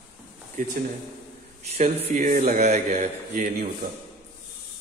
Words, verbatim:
Kitchen है, shelf ये लगाया गया है, ये नहीं होता।